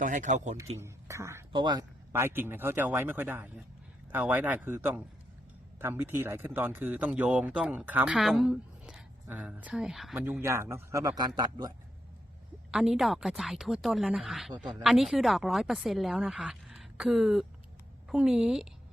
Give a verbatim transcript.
ต้องให้เข้าโคนกิ่งเพราะว่าปลายกิ่งเนี่ยเขาจะเอาไว้ไม่ค่อยได้ถ้าเอาไว้ได้คือต้องทำวิธีหลายขั้นตอนคือต้องโยงต้องค้ำต้องอ่าใช่ค่ะมันยุ่งยากเนาะสำหรับการตัดด้วยอันนี้ดอกกระจายทั่วต้นแล้วนะคะอันนี้คือดอกร้อยเปอร์เซ็นต์แล้วนะคะคือพรุ่งนี้